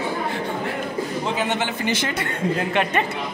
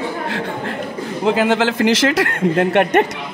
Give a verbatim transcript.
वो कहना पहले finish it then cut it.